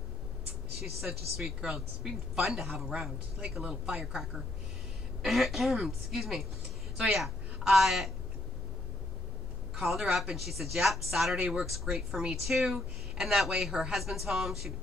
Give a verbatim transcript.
She's such a sweet girl. It's been fun to have around. She's like a little firecracker. Excuse me. So yeah, I called her up and she said, yep, Saturday works great for me too. And that way her husband's home. She